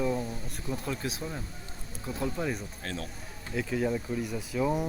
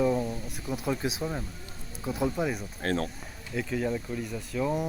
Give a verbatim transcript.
On, on se contrôle que soi-même, on ne contrôle pas les autres. Et non. Et qu'il y a l'alcoolisation.